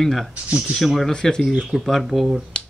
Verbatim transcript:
Venga, muchísimas gracias y disculpar por